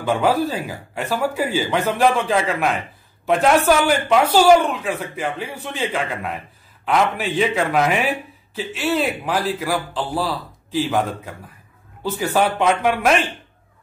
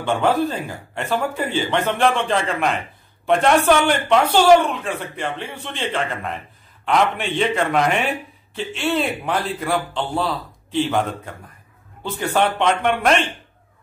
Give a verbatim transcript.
बर्बाद हो जाएगा। ऐसा मत करिए, मैं समझाता हूं क्या करना है। पचास साल नहीं पांच सौ साल रूल कर सकते हैं आप, लेकिन सुनिए क्या करना है। आपने यह करना है कि एक मालिक रब अल्लाह की इबादत करना है, उसके साथ पार्टनर नहीं।